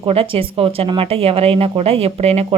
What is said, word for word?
కూడా చేసుకోవచ్చు అన్నమాట. ఎవరైనా కూడా ఎప్పుడైనా కూడా